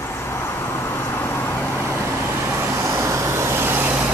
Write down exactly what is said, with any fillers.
(no speech)